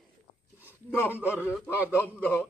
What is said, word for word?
दम धर रे, दम धर।